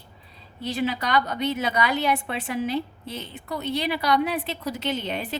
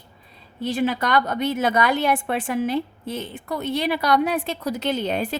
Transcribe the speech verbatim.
ये जो नकाब अभी लगा लिया इस पर्सन ने, ये इसको ये नकाब ना इसके खुद के लिए है, इसे